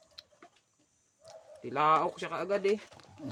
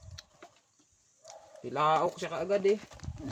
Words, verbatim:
Tilaok siya kaagad eh.